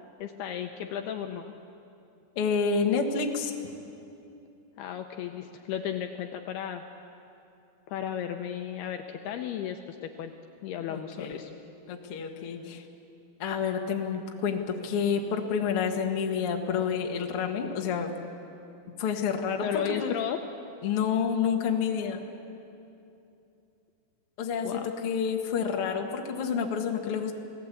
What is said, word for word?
¿Está en qué plataforma? Eh, Netflix. Ah, ok, listo. Lo tendré en cuenta para, para verme, a ver qué tal y después te cuento y hablamos Ok, sobre eso. ok, ok. A ver, te m- cuento que por primera vez en mi vida probé el ramen. O sea, fue ser raro ¿No lo porque habías pues probado? no, nunca en mi vida. O sea, siento Wow. que fue raro porque pues una persona que le gusta